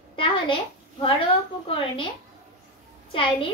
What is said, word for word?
তাহলে ঘরোয়া উপকরণে চাইলে